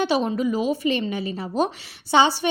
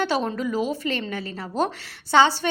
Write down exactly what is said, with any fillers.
ತಗೊಂಡು ಲೋ ಫ್ಲೇಮ್ನಲ್ಲಿ ನಾವು ಸಾಸಿವೆ